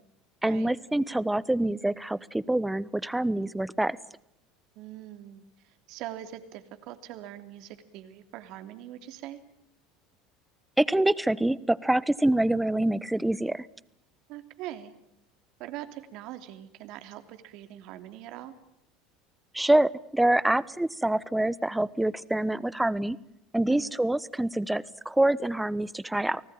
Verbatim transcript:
And Right. listening to lots of music helps people learn which harmonies work best. Mm. So is it difficult to learn music theory for harmony, would you say? It can be tricky, but practicing regularly makes it easier. Okay. What about technology? Can that help with creating harmony at all? Sure, there are apps and softwares that help you experiment with harmony, and these Mm-hmm. tools can suggest chords and harmonies to try out.